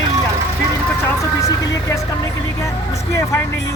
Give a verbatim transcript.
फिर इनको चार सौ बीसी के लिए केस करने के लिए गए, उसकी एफ आई आर नहीं